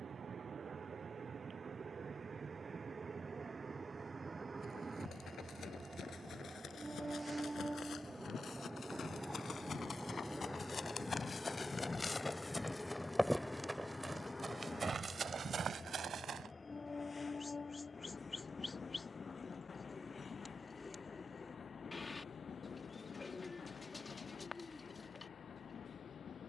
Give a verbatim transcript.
(no speech)